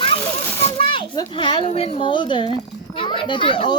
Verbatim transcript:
Look, Halloween molder that we all